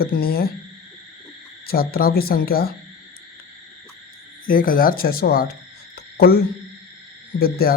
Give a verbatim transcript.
कितनी है? छात्राओं की संख्या एक हज़ार छः सौ आठ। तो कुल विद्यार्थी